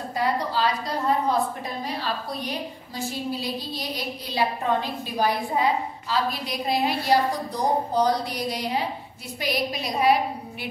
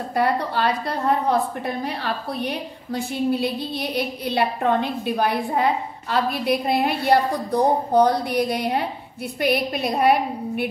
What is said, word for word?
सकता है। तो आजकल हर हॉस्पिटल में आपको ये मशीन मिलेगी। ये एक इलेक्ट्रॉनिक डिवाइस है। आप ये देख रहे हैं, ये आपको दो हॉल दिए गए हैं जिसपे एक पे लिखा है